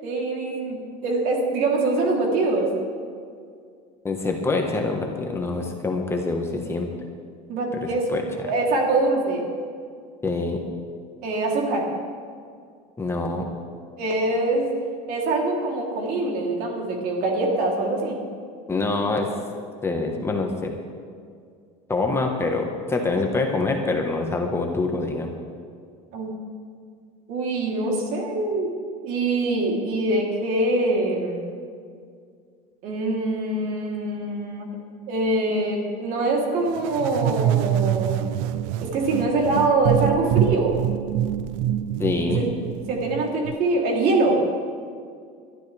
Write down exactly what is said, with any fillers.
Y es, es, digamos, se usan los batidos. Se puede echar un batido, no es como que se use siempre, Bat- pero se es, puede echar. es algo dulce. Sí, Eh, azúcar. no, Es, es algo como comible, digamos, de que galletas o algo así. no es, se- bueno, se toma, pero, o sea, también se puede comer, pero no es algo duro, digamos. Oh, uy, no sé. ¿Y, y de qué? Mm, eh, no es como... Es que si no es helado, es algo frío. Sí, Se, se tiene que mantener frío. El hielo.